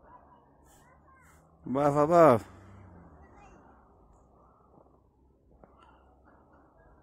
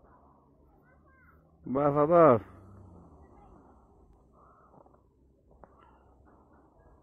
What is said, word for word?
Above, above.